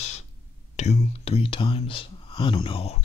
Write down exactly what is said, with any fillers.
do three times. I don't know.